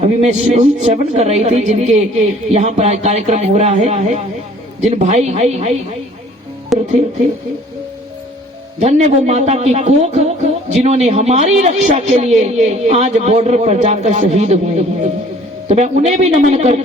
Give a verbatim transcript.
अभी मैं श्रवण कर रही थी जिनके यहाँ पर कार्यक्रम हो रहा है, जिन भाई थे, धन्य वो माता की कोख जिन्होंने हमारी रक्षा के लिए आज बॉर्डर पर जाकर शहीद हुए। तो मैं उन्हें भी नमन करता